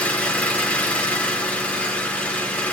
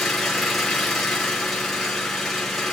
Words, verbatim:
(no speech)